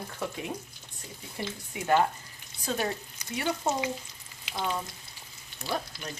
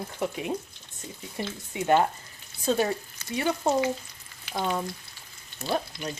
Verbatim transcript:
cooking. Let's see if you can see that. So they're beautiful. Um, what? My